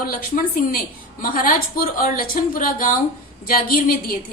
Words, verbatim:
और लक्ष्मण सिंह ने महाराजपुर और लछनपुरा गांव जागीर में दिए थे।